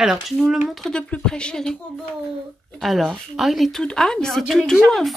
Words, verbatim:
Alors, tu nous le montres de plus près, chérie. Trop beau. Alors, ah, il est tout... Ah, mais c'est tout doux, en fait.